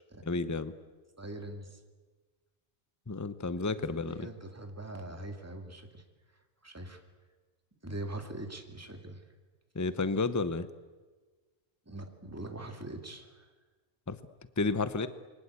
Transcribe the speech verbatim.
جميل أوي. سايلنس. آه، أنت مذاكر باين في عليك. حتة بحبها هايفة أوي مش فاكر. مش عارف. اللي هي بحرف الاتش مش فاكر. إيه تايم جاد ولا إيه؟ لا بقول لك بحرف الاتش. حرف تبتدي بحرف الإيه؟